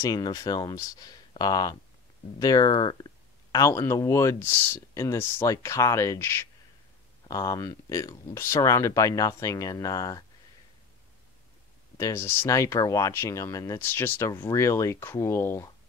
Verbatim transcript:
seen the films. Uh, they're out in the woods in this, like, cottage, um, it, surrounded by nothing, and, uh, there's a sniper watching them, and it's just a really cool